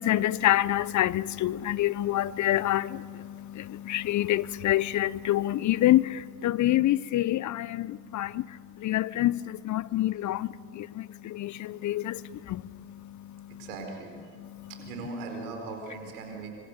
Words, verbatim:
understand our silence too. And you know what? There are uh, read expression, tone, even the way we say "I am fine." Real friends does not need long, you know, explanation. They just know. Exactly. You know, I love how friends can make